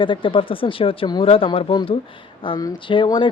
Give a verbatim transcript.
দেখতে পারতেছেন সে হচ্ছে মুরাদ, আমার বন্ধু। সে অনেক